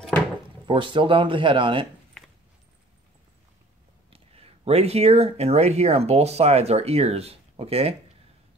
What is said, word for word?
But we're still down to the head on it. Right here and right here on both sides are ears, okay?